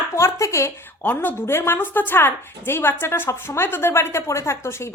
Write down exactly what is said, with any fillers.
তারপর থেকে অন্য দূরের মানুষ তো ছাড়, যেই বাচ্চাটা সবসময় তোদের বাড়িতে পড়ে থাকতো সেই